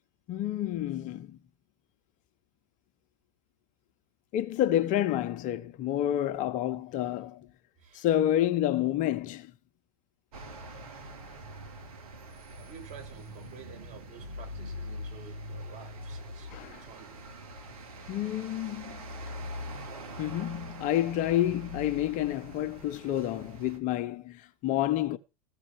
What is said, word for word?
Hmm. It's a different mindset, more about the savoring the moment. Have you tried to incorporate any of those practices into your life since returning? Hmm. Mhm. I try, I make an effort to slow down with my morning.